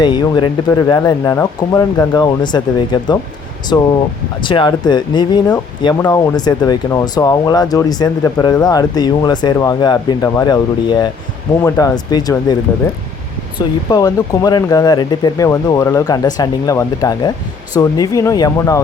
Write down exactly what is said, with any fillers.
இவங்க ரெண்டு பேரும் வேலை என்னென்னா குமரன் கங்காவை ஒன்று சேர்த்து வைக்கிறதும், ஸோ சரி அடுத்து நிவினும் யமுனாவும் ஒன்று சேர்த்து வைக்கணும். ஸோ அவங்களாம் ஜோடி சேர்ந்துட்ட பிறகு தான் அடுத்து இவங்கள சேருவாங்க அப்படின்ற மாதிரி அவருடைய மூமெண்ட்டான ஸ்பீச் வந்து இருந்தது. ஸோ இப்போ வந்து குமரன் கங்கா ரெண்டு பேருமே வந்து ஓரளவுக்கு அண்டர்ஸ்டாண்டிங்கில் வந்துட்டாங்க. ஸோ நிவினும் யமுனா